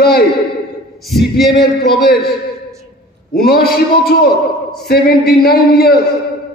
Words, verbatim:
CPM এর প্রবেশ উনআশি বছর সেভেন্টি নাইন ইয়ার্স